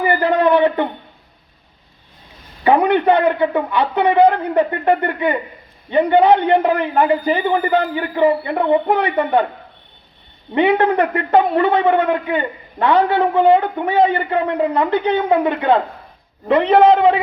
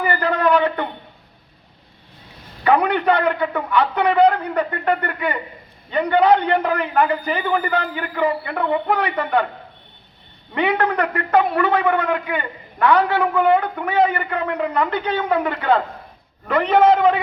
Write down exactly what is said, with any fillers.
ஜனதாவாகட்டும் கம்யூனிஸ்டாக இருக்கட்டும் அத்தனை பேரும் இந்த திட்டத்திற்கு எங்களால் இயன்றதை நாங்கள் செய்து கொண்டுதான் இருக்கிறோம் என்ற ஒப்புதலை தந்தார். மீண்டும் இந்த திட்டம் முழுமை பெறுவதற்கு நாங்கள் உங்களோடு துணையாக இருக்கிறோம் என்ற நம்பிக்கையும் தந்திருக்கிறார். நொய்யலாறு வருகிற